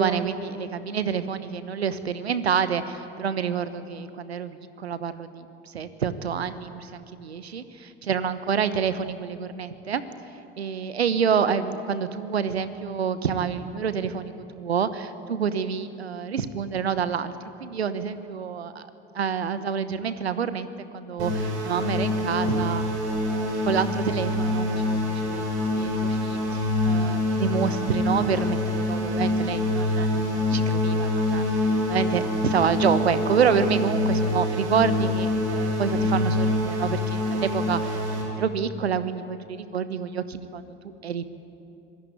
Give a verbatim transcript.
quindi le cabine telefoniche non le ho sperimentate, però mi ricordo che quando ero piccola, parlo di sette otto anni, forse anche dieci, c'erano ancora i telefoni con le cornette e, e io eh, quando tu ad esempio chiamavi il numero telefonico tuo, tu potevi eh, rispondere no, dall'altro, quindi io ad esempio alzavo leggermente la cornetta e quando mia mamma era in casa con l'altro telefono mi eh, dei mostri no, per mettere ovviamente lei non ci capiva, ovviamente stava al gioco, ecco, però per me comunque sono ricordi che poi ti fanno sorridere, no? Perché all'epoca ero piccola, quindi poi tu li ricordi con gli occhi di quando tu eri